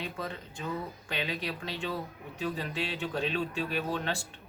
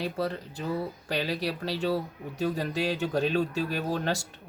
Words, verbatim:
पर जो पहले के अपने जो उद्योग धंधे जो घरेलू उद्योग है वो नष्ट